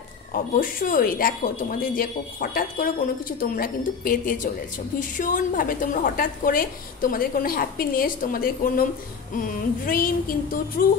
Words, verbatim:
অবশ্যই দেখো তোমাদের যে হঠাৎ করে কোনো কিছু তোমরা কিন্তু পেতে চলেছো, ভীষণভাবে তোমরা হঠাৎ করে তোমাদের কোনো হ্যাপিনেস, তোমাদের কোনো ড্রিম কিন্তু ট্রু